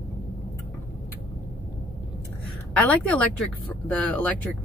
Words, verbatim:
I like the electric, the electric